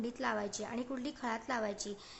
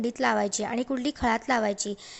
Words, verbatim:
कुंडीत लावायची आणि कुंडी खळात लावायची.